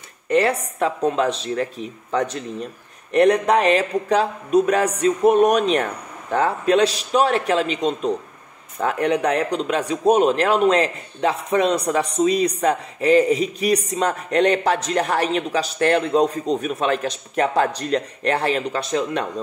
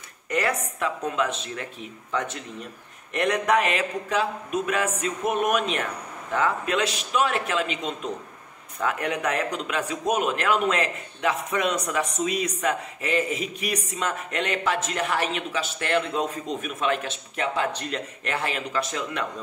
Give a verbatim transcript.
Esta pombagira aqui, Padilinha, ela é da época do Brasil colônia, tá? Pela história que ela me contou. Tá? Ela é da época do Brasil colônia. Ela não é da França, da Suíça, é riquíssima. Ela é Padilha, rainha do castelo, igual eu fico ouvindo falar que a Padilha é a rainha do castelo. Não,